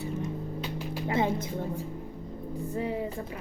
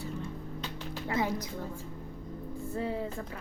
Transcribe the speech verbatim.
пенсілами з заправки.